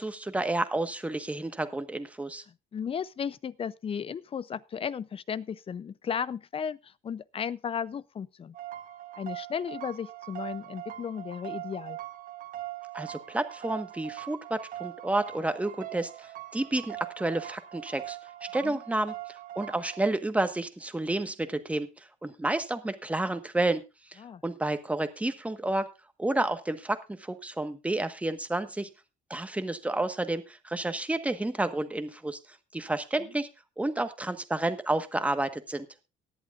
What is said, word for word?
suchst du da eher ausführliche Hintergrundinfos? Mir ist wichtig, dass die Infos aktuell und verständlich sind, mit klaren Quellen und einfacher Suchfunktion. Eine schnelle Übersicht zu neuen Entwicklungen wäre ideal. Also Plattformen wie foodwatch punkt org oder Ökotest, die bieten aktuelle Faktenchecks, Mhm. Stellungnahmen und auch schnelle Übersichten zu Lebensmittelthemen und meist auch mit klaren Quellen. Ah, Und bei korrektiv punkt org oder auch dem Faktenfuchs vom B R vierundzwanzig, da findest du außerdem recherchierte Hintergrundinfos, die mhm. verständlich und auch transparent aufgearbeitet sind.